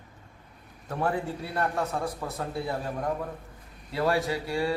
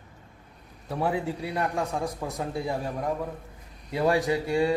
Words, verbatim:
તમારી દીકરીના આટલા સરસ પર્સન્ટેજ આવ્યા, બરાબર. કહેવાય છે કે